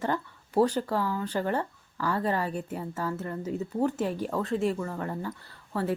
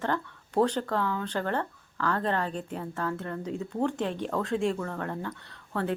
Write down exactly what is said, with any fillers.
ಮಾತ್ರ ಪೋಷಕಾಂಶಗಳ ಆಗರ ಆಗೈತಿ ಅಂತ ಅಂಥೇಳೊಂದು ಇದು ಪೂರ್ತಿಯಾಗಿ ಔಷಧೀಯ ಗುಣಗಳನ್ನು ಹೊಂದೈತಿ.